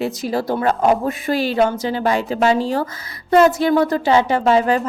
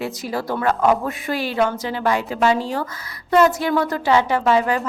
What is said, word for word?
ছিল। তোমরা অবশ্যই এই রমজানে বাড়িতে বানিও। তো আজকের মতো টাটা, বাই বাই।